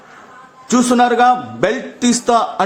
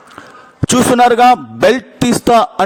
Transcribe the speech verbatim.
చూస్తున్నారుగా బెల్ట్ తీస్తా